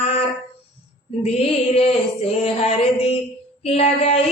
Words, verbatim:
धीरे से हरदी लगाई